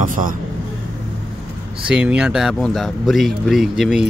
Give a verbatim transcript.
आफा सेवियां टाइप होंदा बरीक बरीक जिवें